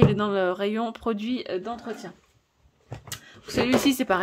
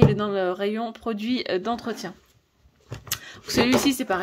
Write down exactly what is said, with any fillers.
Il est dans le rayon produits d'entretien. Celui-ci, c'est pareil.